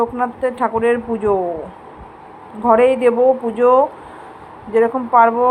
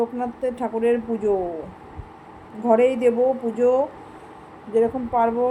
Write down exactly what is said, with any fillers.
লোকনাথ ঠাকুরের পুজো ঘরেই দেব পুজো যেরকম পারবো